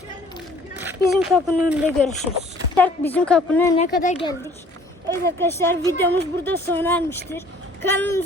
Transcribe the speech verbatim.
Bizim kapının önünde görüşürüz. Bizim kapının önüne kadar geldik. Evet arkadaşlar, videomuz burada sona ermiştir. Kanalımıza